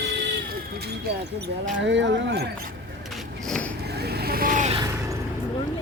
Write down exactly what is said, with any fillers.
বেলা হয়ে গেল না